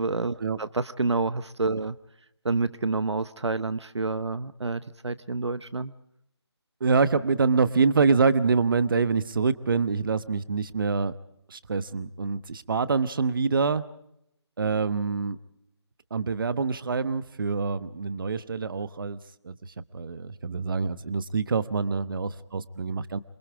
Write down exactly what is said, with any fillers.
Äh, Ja. wa was genau hast du dann mitgenommen aus Thailand für, äh, die Zeit hier in Deutschland? Ja, ich habe mir dann auf jeden Fall gesagt in dem Moment: „Ey, wenn ich zurück bin, ich lasse mich nicht mehr stressen.“ Und ich war dann schon wieder, ähm, am Bewerbungen schreiben für 'ne neue Stelle auch als also, ich habe, äh ich kann's ja sagen, als Industriekaufmann, ne, 'ne Aus Ausbildung gemacht, gan